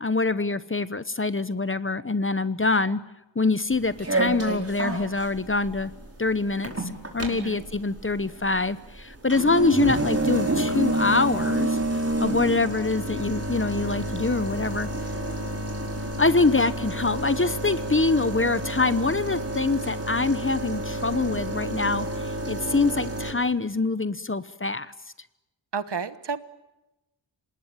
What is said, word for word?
on whatever your favorite site is or whatever, and then I'm done. When you see that the timer over there has already gone to thirty minutes, or maybe it's even thirty-five, but as long as you're not like doing two hours of whatever it is that you, you know, you like to do or whatever, I think that can help. I just think being aware of time, one of the things that I'm having trouble with right now, it seems like time is moving so fast. Okay. So